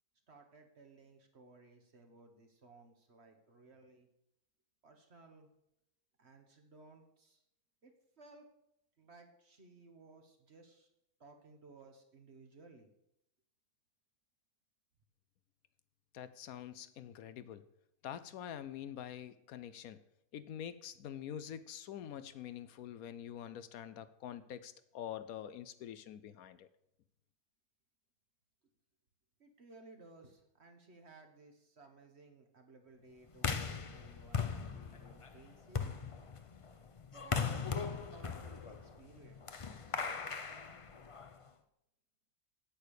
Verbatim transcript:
started telling stories about the songs like really personal anecdotes. It felt like she was just talking to us individually. That sounds incredible. That's why I mean by connection. It makes the music so much meaningful when you understand the context or the inspiration behind it. It really does, and she had this amazing ability to make anyone feel crazy and really authentic experience.